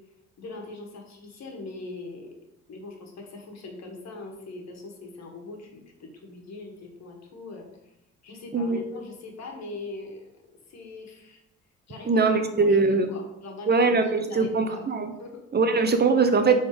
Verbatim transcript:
de l'intelligence artificielle, mais, mais bon, je pense pas que ça fonctionne comme ça, hein. C'est, de toute façon, c'est, c'est un robot, tu, tu peux tout lui dire, il te répond à tout. euh. Je sais pas, Oui. honnêtement, je sais pas, mais c'est. J'arrive pas à Non, mais me je projeter, te... quoi. Genre dans Ouais, non, mais l'imaginaire, je te j'arrive comprends. pas. Ouais, non, mais je te comprends parce qu'en fait,